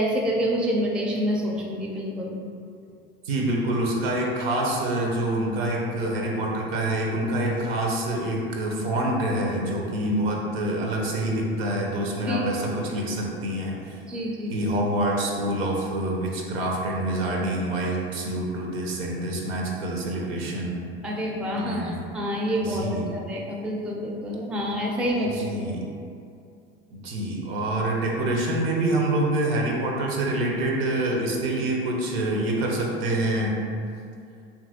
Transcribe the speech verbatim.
ऐसे करके कुछ इन्विटेशन मैं सोचूँगी बिल्कुल। जी, बिल्कुल, उसका एक ख़ास जो उनका एक हैरी पॉटर का है, उनका एक ख़ास एक फ़ॉन्ट है, जो कि बहुत अलग से ही दिखता है, तो उसमें आप जी, ऐसा कुछ लिख सकती हैं जी, जी, कि जी। हॉगवार्ट्स school of witchcraft and विज़ार्डिंग invites you to this at this magical celebration. अरे वाह! हाँ, ये बहुत जी, अच्छा रहेगा। बिल्कुल, बिल्कुल। हाँ, ऐसा ही मैं करूँगी। जी। जी, और डेकोरेशन में भी हम लोग हैरी पॉटर से रिलेटेड इसके लिए कुछ ये कर सकते हैं